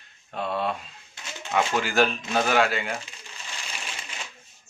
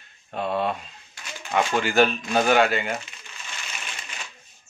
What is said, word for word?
आपको रिजल्ट नज़र आ जाएगा।